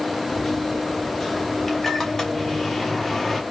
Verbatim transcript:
(no speech)